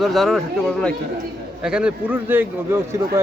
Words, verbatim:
জানা না সত্যি ঘটনা কি, এখানে পুরুষদের অভিযোগ ছিল